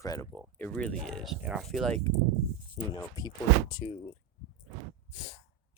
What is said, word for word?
incredible. It really is. And I feel like, you know, people need to